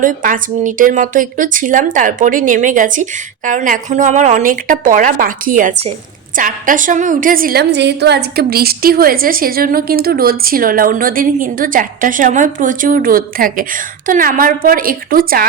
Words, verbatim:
ওই পাঁচ মিনিটের মতো একটু ছিলাম, তারপরে নেমে গেছি, কারণ এখনও আমার অনেকটা পড়া বাকি আছে। চারটার সময় উঠেছিলাম, যেহেতু আজকে বৃষ্টি হয়েছে সেজন্য কিন্তু রোদ ছিল না, অন্যদিন কিন্তু চারটার সময় প্রচুর রোদ থাকে। তো নামার পর একটু চা